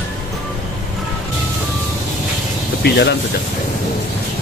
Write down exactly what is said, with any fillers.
Tepi jalan tu dah.